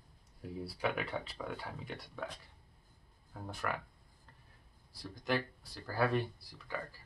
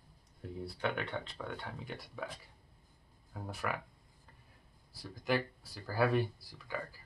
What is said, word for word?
So use Feather Touch by the time you get to the back and the front. Super thick, super heavy, super dark.